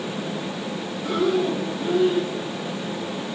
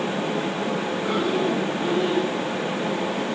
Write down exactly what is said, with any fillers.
(no speech)